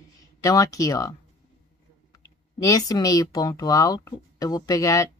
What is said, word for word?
Então, aqui, ó, nesse meio ponto alto, eu vou pegar